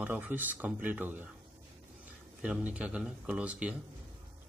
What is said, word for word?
हमारा office complete हो गया। फिर हमने क्या करना है, क्लोज किया